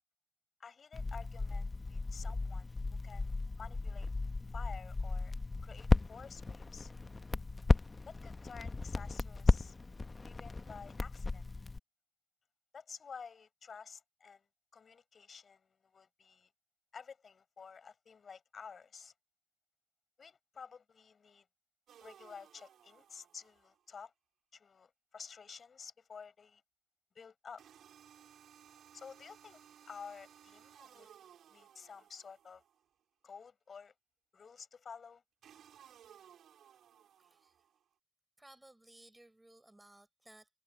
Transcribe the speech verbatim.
A heated argument with someone who can manipulate fire or create force waves that can turn disastrous even by accident. That's why trust and communication would be everything for a theme like ours. We'd probably need regular check ins to talk through frustrations before they build up. So, do you think our team would need some sort of code or rules to follow? Probably the rule about not